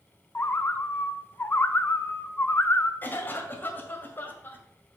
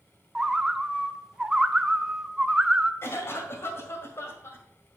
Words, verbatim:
(no speech)